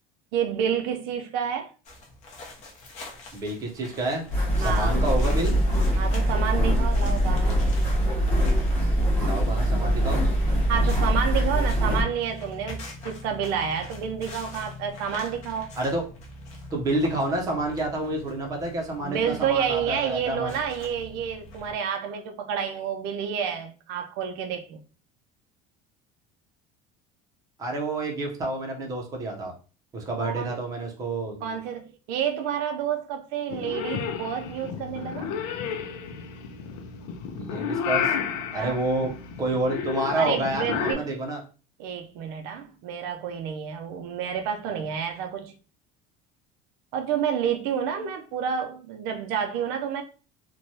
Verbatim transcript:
ये बिल किस चीज का है? बिल किस चीज का है? सामान का होगा बिल। हाँ तो सामान दिखाओ ना, बताओ सामान दिखाओ। हाँ तो सामान दिखाओ ना, सामान लिया तुमने, किसका बिल आया है तो बिल दिखाओ, कहाँ सामान दिखाओ। अरे तो तो बिल दिखाओ ना, सामान क्या था मुझे थोड़ी ना पता है क्या सामान है। बिल तो यही है, ये लो ना, ये ये तुम्हारे हाथ में जो पकड़ाई वो बिल ये है, आँख खोल के देखो। अरे वो एक गिफ्ट था, वो मैंने अपने दोस्त को दिया था, उसका बर्थडे था तो मैंने उसको। कौन से? ये तुम्हारा दोस्त कब से लेडीज पर्स यूज करने लगा? Ladies purse? अरे वो कोई और तुम्हारा होगा यार, ना देखो ना। एक मिनट, हाँ मेरा कोई नहीं है वो, मेरे पास तो नहीं आया ऐसा कुछ। और जो मैं लेती हूँ ना, मैं पूरा जब जाती हूँ ना तो मैं